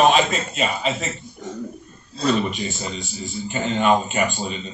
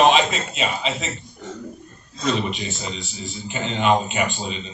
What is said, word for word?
I think, yeah, I think really what Jay said is, is now encapsulated in